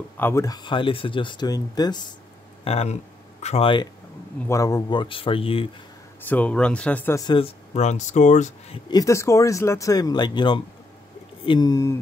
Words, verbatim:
I would highly suggest doing this and try whatever works for you. So run stress tests, run scores. If the score is, let's say, like, you know, in